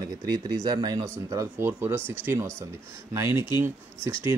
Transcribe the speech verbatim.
మనకి three three jar nine వస్తుంది, తర్వాత ఫోర్ ఫోర్ సిక్స్టీన్ వస్తుంది. నైన్కి సిక్స్టీన్